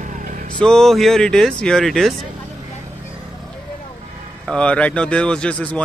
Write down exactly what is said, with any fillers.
So here it is. Here it is. Uh, right now there was just this one